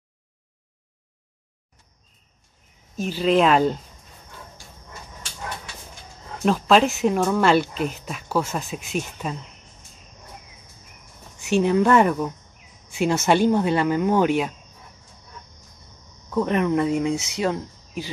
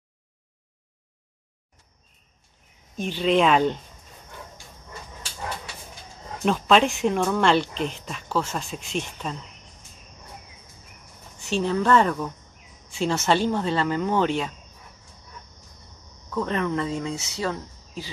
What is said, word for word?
irreal. Nos parece normal que estas cosas existan. Sin embargo, si nos salimos de la memoria, cobran una dimensión